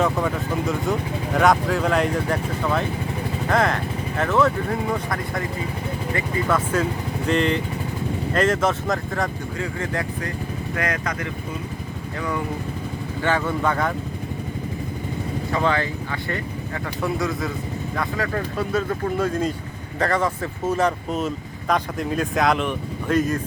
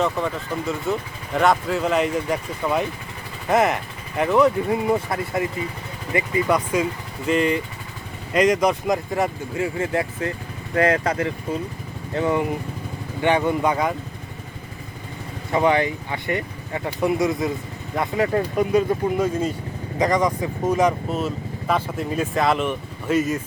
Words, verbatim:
রকম একটা সৌন্দর্য রাত্রেবেলা এই যে দেখছে সবাই। হ্যাঁ, আর ওই বিভিন্ন সারি সারিতে দেখতেই পাচ্ছেন যে এই যে দর্শনার্থীরা ঘুরে ঘুরে দেখছে তাদের ফুল এবং ড্রাগন বাগান। সবাই আসে, একটা সৌন্দর্যের আসলে একটা সৌন্দর্যপূর্ণ জিনিস দেখা যাচ্ছে, ফুল আর ফুল তার সাথে মিলেছে আলো হয়ে গেছে।